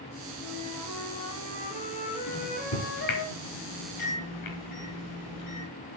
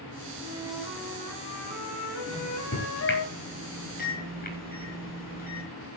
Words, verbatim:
(no speech)